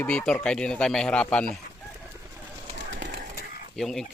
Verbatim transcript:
Vitor, kaya din na tayo mahirapan yung